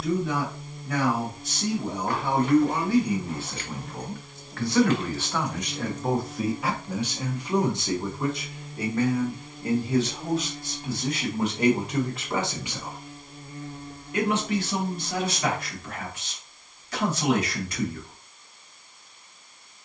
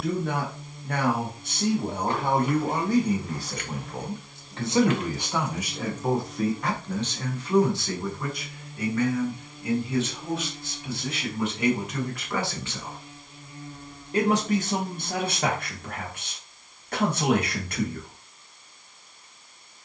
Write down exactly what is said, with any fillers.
do not now see well how you are leading me, said Wingfold, considerably astonished at both the aptness and fluency with which a man in his host's position was able to express himself. "It must be some satisfaction, perhaps, consolation to you."